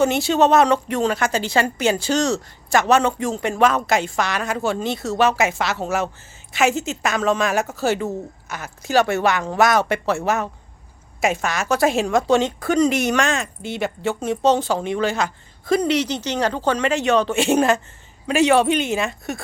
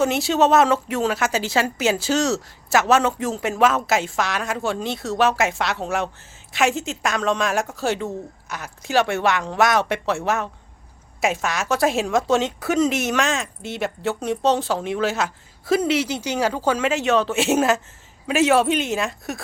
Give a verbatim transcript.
ตัวนี้ชื่อว่าว่าวนกยูงนะคะแต่ดิฉันเปลี่ยนชื่อจากว่าวนกยูงเป็นว่าวไก่ฟ้านะคะทุกคนนี่คือว่าวไก่ฟ้าของเราใครที่ติดตามเรามาแล้วก็เคยดูอ่าที่เราไปวางว่าวไปปล่อยว่าวไก่ฟ้าก็จะเห็นว่าตัวนี้ขึ้นดีมากดีแบบยกนิ้วโป้งสองนิ้วเลยค่ะขึ้นดีจริงๆอ่ะทุกคนไม่ได้ยอตัวเองนะไม่ได้ยอพี่ลีนะคือ